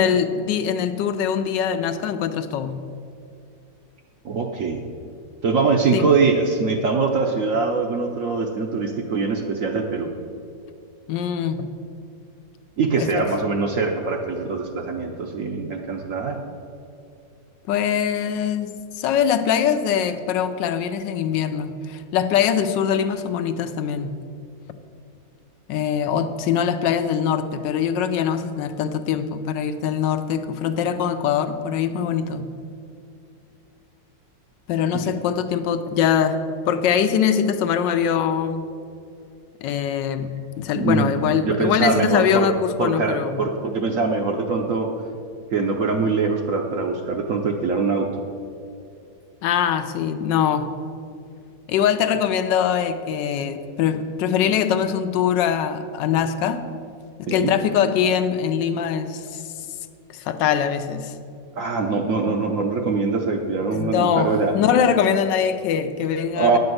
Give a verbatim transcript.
El di- en el tour de un día de Nazca encuentras todo. Ok. Entonces vamos en cinco Sí. días. ¿Necesitamos otra ciudad o algún otro destino turístico bien especial del Perú? Mm, Y que sea más o estás. menos cerca para que los desplazamientos sí me alcancen a dar. Pues, ¿sabes? Las playas de, pero claro, vienes en invierno. Las playas del sur de Lima son bonitas también. Eh, o si no, las playas del norte, pero yo creo que ya no vas a tener tanto tiempo para irte al norte, con frontera con Ecuador, por ahí es muy bonito. Pero no sé cuánto tiempo ya, porque ahí sí necesitas tomar un avión. eh, sal- bueno, Mm, igual, Yo igual pensaba necesitas mejor avión a por, Cusco, por, ¿no? car- Pero por- porque pensaba mejor de pronto que no fuera muy lejos para, para buscar de pronto alquilar un auto. ah, sí, no. Igual te recomiendo eh, que pre- preferible que tomes un tour a, a Nazca. Es que el tráfico ¿Sí? aquí en, en Lima es, es fatal a veces. Ah, no, no, no, no, no recomiendas alquilar un, un carro No, no le allá. recomiendo a nadie que, que venga